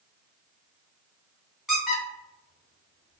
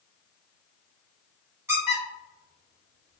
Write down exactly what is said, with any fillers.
(no speech)